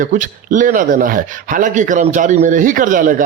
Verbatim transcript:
कुछ लेना देना है। हालांकि कर्मचारी मेरे ही कार्यालय का